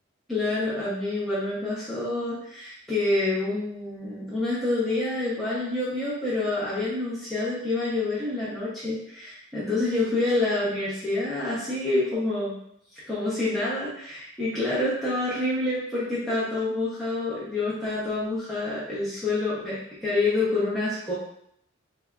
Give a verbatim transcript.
Claro, a mí igual me pasó que un uno de estos días igual llovió, pero habían anunciado que iba a llover en la noche. Entonces yo fui a la universidad así como como si nada, y claro, estaba horrible porque estaba todo mojado, yo estaba toda mojada, el suelo me que había ido con una escoba.